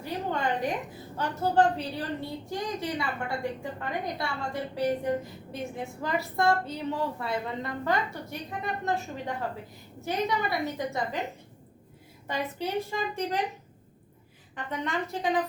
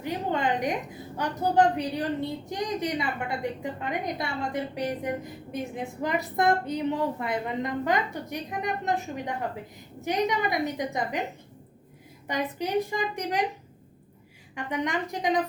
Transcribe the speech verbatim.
Dream ওয়ার্ল্ডে অথবা ভিডিওর নিচে যে নাম্বারটা দেখতে পারেন এটা আমাদের পেজের বিজনেস হোয়াটসঅ্যাপ ইমো ভাইবার নাম্বার। তো যেখানে আপনার সুবিধা হবে যেই জামাটা নিতে চাবেন তার স্ক্রিনশট দিবেন, আপনার নাম ঠিকানা